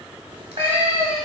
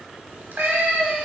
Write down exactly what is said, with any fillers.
(no speech)